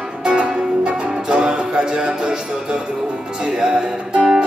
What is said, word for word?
То, хотя то что-то вдруг теряем.